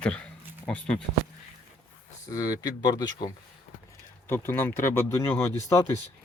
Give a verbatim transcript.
ось тут під бардачком. Тобто нам треба до нього дістатись